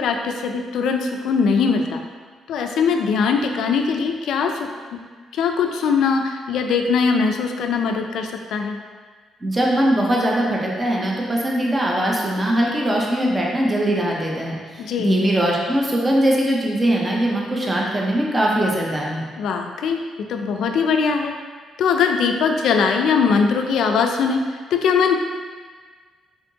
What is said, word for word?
Practice से भी तुरंत सुकून नहीं मिलता। तो ऐसे में ध्यान टिकाने के लिए क्या सु क्या कुछ सुनना या देखना या महसूस करना मदद कर सकता है? जब मन बहुत ज़्यादा भटकता है ना, तो पसंदीदा आवाज़ सुनना, हल्की रोशनी में बैठना जल्दी राहत देता है। जी। धीमी रोशनी और सुगंध जैसी जो चीज़ें हैं ना, ये मन को शांत करने में काफ़ी असरदार है। वाक़ई ये तो बहुत ही बढ़िया है। तो अगर दीपक जलाएँ या मंत्रों की आवाज़ सुनें तो क्या मन